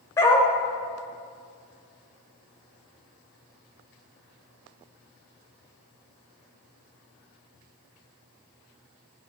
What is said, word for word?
(no speech)